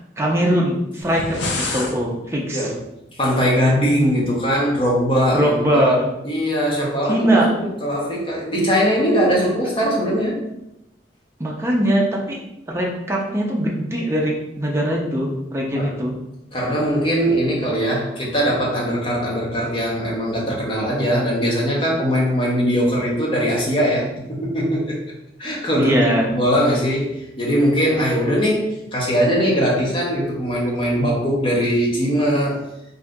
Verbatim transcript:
Kamerun striker gitu oh, fix. Ya. Pantai Gading gitu kan, Drogba. Drogba. Iya, siapa? Cina. Kalau Afrika di China ini nggak ada superstar sebenarnya. Makanya, tapi rank card-nya tuh gede dari negara itu, region itu. Karena mungkin ini kali ya, kita dapat undercard undercard yang emang gak terkenal aja, dan biasanya kan pemain-pemain mediocre itu dari Asia ya. Kalau yeah. bola nggak sih? Jadi mungkin ayo udah nih kasih aja nih gratisan gitu pemain-pemain babuk dari Cina,